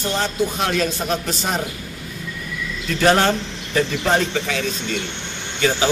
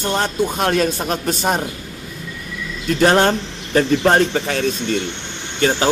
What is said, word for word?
suatu hal yang sangat besar di dalam dan di balik P K R I sendiri. Kita tahu